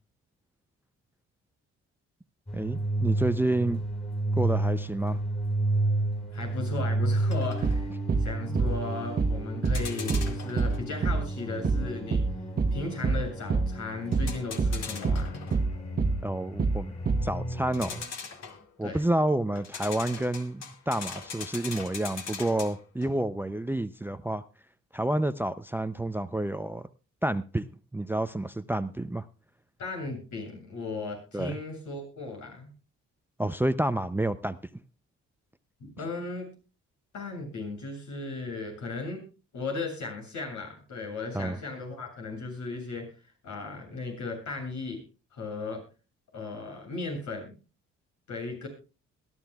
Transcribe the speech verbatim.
诶，你最近过得还行吗？还不错，还不错。想说我们可以就是比较好奇的是，你平常的早餐最近都吃什么啊？哦，我早餐哦，我不对，知道我们台湾跟大马是不是一模一样，不过以我为例子的话，台湾的早餐通常会有蛋饼，你知道什么是蛋饼吗？蛋饼我对，听说过啦。哦，所以大马没有蛋饼。嗯，蛋饼就是可能我的想象啦，对，我的想嗯，象的话，可能就是一些啊、呃那个蛋液和呃面粉的一个。